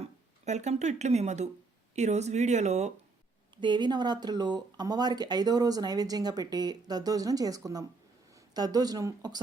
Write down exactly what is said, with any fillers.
Welcome to ఇట్లు మీ మధు. ఈరోజు వీడియోలో దేవీ నవరాత్రుల్లో అమ్మవారికి ఐదవ రోజు నైవేద్యంగా పెట్టి దద్దోజనం చేసుకుందాం. దద్దోజనం ఒకసారి